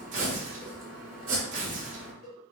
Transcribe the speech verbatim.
(no speech)